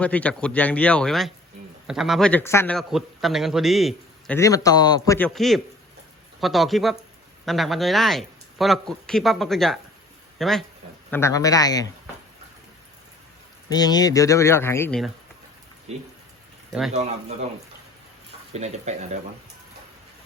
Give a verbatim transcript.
พื่อที่จะขุดอย่างเดียวเห็นไหมมันทำมาเพื่อจะสั้นแล้วก็ขุดตำแหน่งมันพอดีแต่ทีนี้มันต่อเพื่อเที่ยวคีบพอต่อคีบปั๊บน้ำหนักมันไม่ได้พอเราคีบปั๊บมันก็จะใช่ไหมน้ำหนักมันไม่ได้ไงนี่อย่างนี้เดี๋ยวเดี๋ยวเดี๋ยวหางอีกนี่นะใช่ไหมต้องเราต้องเป็นอะไรจะแปะนะเดี๋ยวมัน